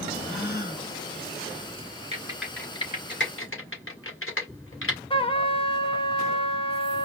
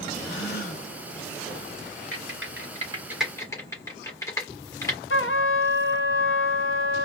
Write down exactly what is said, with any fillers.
(no speech)